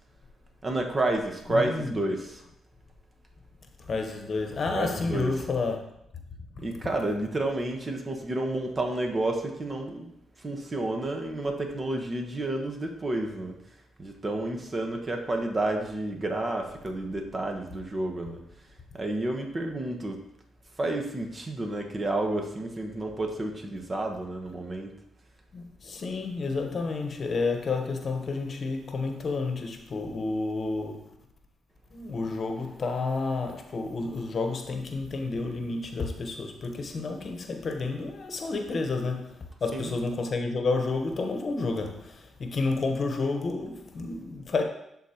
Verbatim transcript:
Ah, não é Crysis, Crysis dois. Crysis dois. Ah, Crysis sim, dois. Eu ouvi falar. E, cara, literalmente eles conseguiram montar um negócio que não funciona em uma tecnologia de anos depois, né? De tão insano que é a qualidade gráfica e detalhes do jogo, né? Aí eu me pergunto, faz sentido, né, criar algo assim sendo que não pode ser utilizado, né, no momento? Sim, exatamente. É aquela questão que a gente comentou antes, tipo, o, o jogo tá, tipo, os, os jogos têm que entender o limite das pessoas, porque senão quem sai perdendo são as empresas, né? As Sim. pessoas não conseguem jogar o jogo, então não vão jogar. E quem não compra o jogo vai